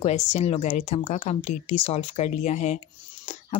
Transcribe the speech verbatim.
Question logarithm का completely solve कर लिया है। अब